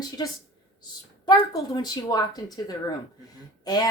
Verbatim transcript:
She just sparkled when she walked into the room. Mm-hmm. And